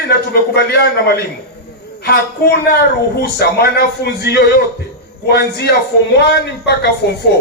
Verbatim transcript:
Na tumekubaliana na mwalimu, hakuna ruhusa mwanafunzi yoyote kuanzia form one mpaka form four